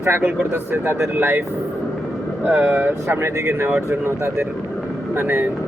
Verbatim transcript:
struggle করতেছে তাদের life সামনের দিকে নেওয়ার জন্য, তাদের মানে